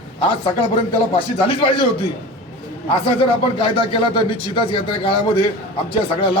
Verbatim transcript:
आज सकाळपर्यंत त्याला फाशी झालीच पाहिजे होती. असा जर आपण कायदा केला तर निश्चितच येत्या काळामध्ये आमच्या सगळ्या